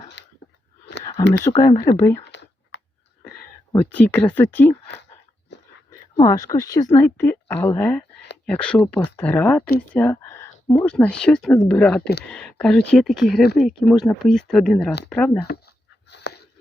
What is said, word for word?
А ми шукаємо гриби. У цій красоті важко щось знайти, але якщо постаратися, можна щось назбирати. Кажуть, є такі гриби, які можна поїсти один раз, правда?